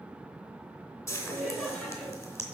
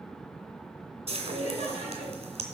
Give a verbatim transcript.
(no speech)